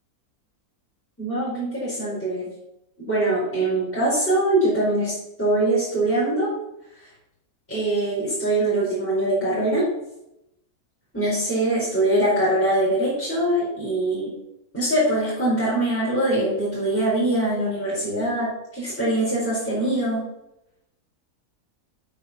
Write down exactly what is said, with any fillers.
Wow, qué interesante. Bueno, en mi caso, yo también estoy estudiando, eh, estoy en el último año de carrera. No sé, estudié la carrera de Derecho y no sé, ¿podrías contarme algo de, de tu día a día en la universidad? ¿Qué experiencias has tenido?